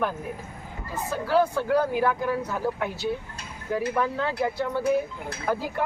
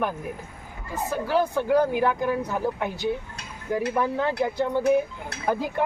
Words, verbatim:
बांधलेले, ते सगळं सगळं निराकरण झालं पाहिजे. गरिबांना ज्याच्यामध्ये अधिकार